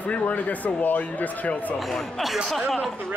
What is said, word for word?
If we weren't against the wall, you just killed someone.